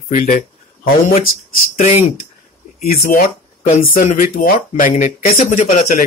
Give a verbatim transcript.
Field है, how much strength is what concern with what magnet, कैसे मुझे पता चलेगा?